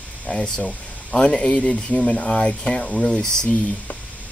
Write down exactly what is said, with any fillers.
Okay, so unaided human eye can't really see